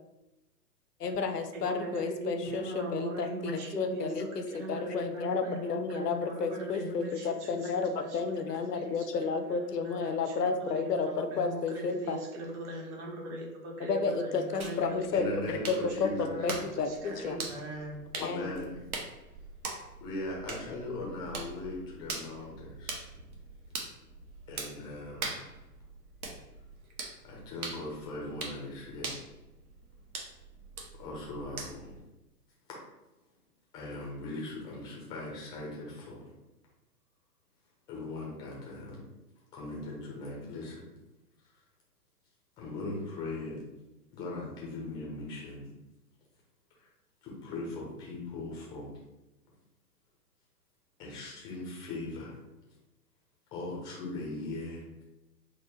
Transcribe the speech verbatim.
Ebra esbargo especial belta tiesua tali que se cargo en yara perlón yara perco especial que carga en yara perco en yara mario pelago tioma el abras braigara perco especial ta Rega itakan prahisa perco perco perco baptisia We are actually on our way to the mountains, and uh, I thank God for everyone that is here. Also, um, I am really I'm super excited for everyone that uh, committed to like listen. I'm going to pray. God has given me a mission to pray for people for extreme favor all through the year